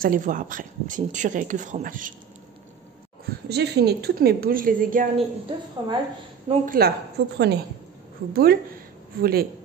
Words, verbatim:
Vous allez voir après, c'est une tuerie avec le fromage. J'ai fini toutes mes boules, je les ai garnies de fromage. Donc là, vous prenez vos boules, vous les